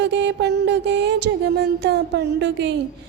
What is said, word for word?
పండుగే పండుగే జగమంతా పండుగే